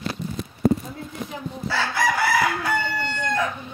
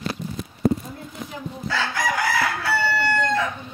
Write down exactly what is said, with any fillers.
Kami din siyang buka.